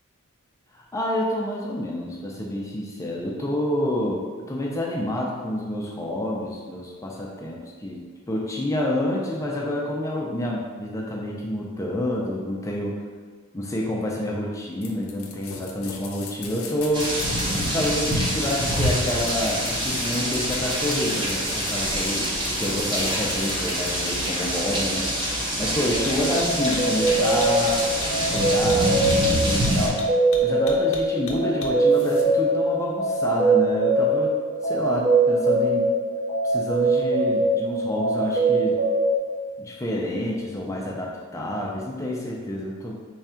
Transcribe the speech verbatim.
Ah, eu tô mais ou menos, pra ser bem sincero. Eu tô, eu tô meio desanimado com os meus hobbies, meus passatempos, que tipo, eu tinha antes, mas agora como minha, minha vida tá meio que mudando, não tenho, não sei como vai ser minha rotina, ainda não tenho exatamente uma rotina, eu tô, sabe, eu tô misturado com aquela atitude que eu tinha pra correr, por exemplo, que eu tava falando, que eu gostava de fazer, que eu tava fazendo como hobby, né? Mas, pô, eu tô assim, né, começar, olhar, e tal. Mas agora que a gente muda de rotina, parece que tudo dá uma bagunçada, né? Eu tava, sei lá, pensando em, precisando de, de uns hobbies, eu acho que diferentes ou mais adaptáveis, não tenho certeza. Eu tô